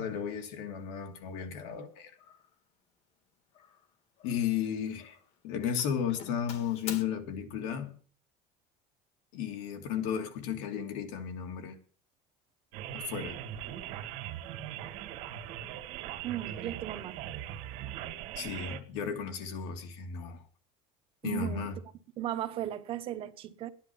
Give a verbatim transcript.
Le voy a decir a mi mamá que me voy a quedar a dormir. Y en eso estábamos viendo la película y de pronto escucho que alguien grita mi nombre afuera. Mm, y es tu mamá. Sí, yo reconocí su voz y dije, no, mi No, mamá. tu, tu mamá fue a la casa de la chica